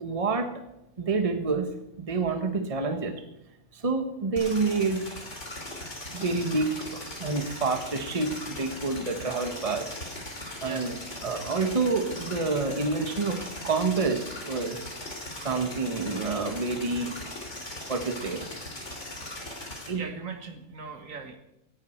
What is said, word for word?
what they did was they wanted to challenge it. So they made very big and fast ship they could uh, travel fast. And uh, also the invention of compass was something uh, very, what to say. Yeah, you mentioned, you know, yeah,